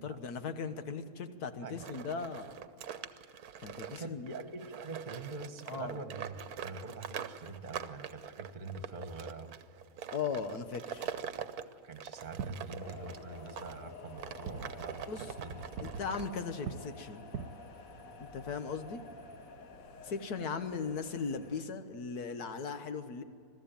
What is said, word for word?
طارق ده انا فاكر انت كان ليك التيشيرت بتاع تنتسلم ده كان تنتسلم دي اكيد حاجه ترند بس اه انا برضه حسيت ترند قوي يعني كانت حاجات ترند فيها صغيره قوي اه انا فاكر ما كانش ساعات كان ترند اللي هو كل الناس بقى عارفه بص انت عامل كذا سيكشن انت فاهم قصدي؟ سيكشن يا عم الناس اللبيسه اللي عقلها حلو في اللبس